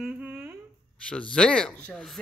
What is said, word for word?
Mm-hmm. Shazam. Shazam.